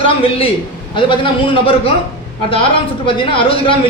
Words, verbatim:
Gram வெள்ளி அது பார்த்தீங்கன்னா மூணு நபருக்கும். அடுத்த ஆறாம் சுற்று பார்த்தீங்கன்னா அறுபது கிராம்